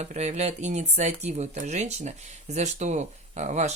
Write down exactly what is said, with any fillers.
проявляет инициативу эта женщина, за что ваш